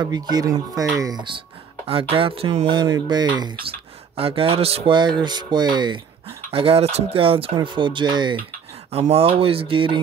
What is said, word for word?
I be getting fast. I got them money bags. I got a swagger swag. I got a two thousand twenty-four Jag. I'm always getting